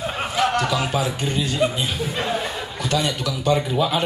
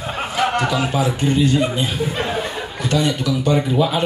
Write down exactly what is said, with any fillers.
tukang parkir di sini. Kutanya tukang parkir, wah ada